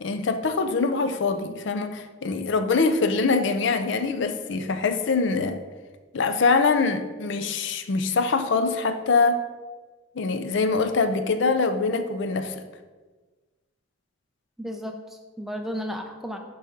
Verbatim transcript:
يعني أنت بتاخد ذنوب على الفاضي، فاهمة؟ يعني ربنا يغفر لنا جميعا يعني، بس فاحس ان لا فعلا مش مش صح خالص حتى. يعني زي ما قلت قبل كده، لو بينك وبين نفسك. بالظبط، برضه ان انا احكم على